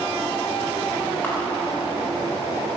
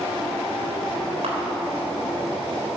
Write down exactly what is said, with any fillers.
(no speech)